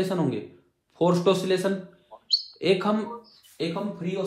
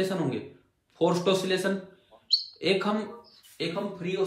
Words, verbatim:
होंगे, forced oscillation. एक हम एक हम फ्री